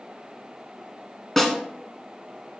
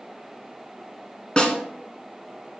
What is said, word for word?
(no speech)